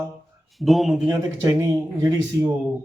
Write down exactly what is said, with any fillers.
ਦੋ ਮੁੰਦੀਆਂ ਤੇ ਇੱਕ ਚੈਨੀ ਜਿਹੜੀ ਸੀ ਉਹ